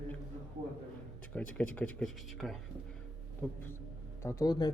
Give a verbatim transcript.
Чекай, чекай, чекай, чекай, чекай. Та то одне